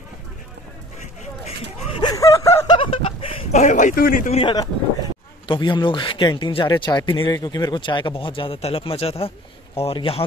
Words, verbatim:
अरे भाई तू नहीं तू नहीं हटा। तो अभी हम लोग कैंटीन जा रहे हैं चाय पीने के लिए, क्योंकि मेरे को चाय का बहुत ज़्यादा तलब मचा था और यहाँ